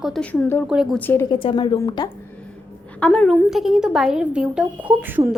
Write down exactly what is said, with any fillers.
কত সুন্দর করে গুছিয়ে রেখেছে আমার রুমটা। আমার রুম থেকে কিন্তু বাইরের ভিউটাও খুব সুন্দর।